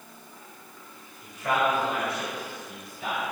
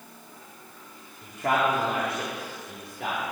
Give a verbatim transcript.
He travels on our ships, he's died.